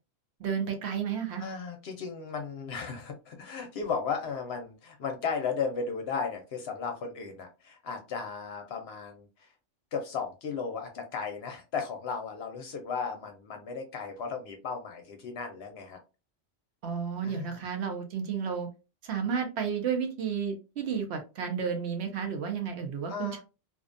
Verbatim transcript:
เดินไปไกลไหมอะคะ? อา จริง ๆ มัน ที่บอกว่า เออ มัน มันใกล้แล้วเดินไปดูได้เนี่ย คือสำหรับคนอื่นน่ะอาจจะประมาณเกือบ สอง กิโล อาจจะไกลนะ แต่ของเราอะเรารู้สึกว่ามัน มันไม่ได้ไกล เพราะเรามีเป้าหมายคือที่นั่นแล้วไงครับ อ๋อ เดี๋ยวนะคะ เรา จริง ๆ เราสามารถไปด้วยวิธีที่ดีกว่าการเดินมีไหมคะ? หรือว่ายังไงเอ่ย หรือว่าอคุณ ช า